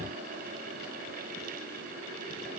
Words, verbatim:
(no speech)